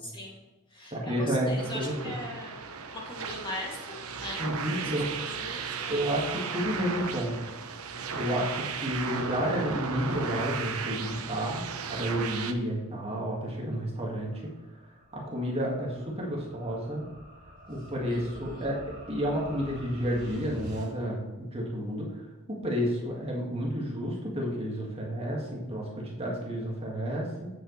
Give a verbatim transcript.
Sim. É, com certeza. Eu acho que é uma convite honesta, né? Eu acho que tudo é muito bom. Eu acho que o lugar é muito legal que a gente tá, a galeria e tal, até chegar no restaurante. A comida é super gostosa, o preço é, e é uma comida de dia a dia, não é nada de outro mundo. O preço é muito justo pelo que eles oferecem, pelas quantidades que eles oferecem.